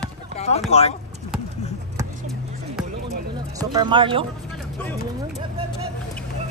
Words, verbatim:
Comfort. Super Mario.